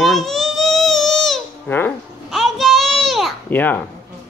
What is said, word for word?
Huh? Yeah.